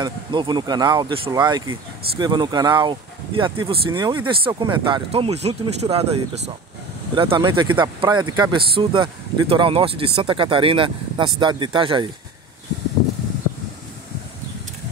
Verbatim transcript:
Novo no canal, deixa o like, se inscreva no canal e ativa o sininho e deixe seu comentário. Tamo junto e misturado aí, pessoal. Diretamente aqui da Praia de Cabeçuda, litoral norte de Santa Catarina, na cidade de Itajaí.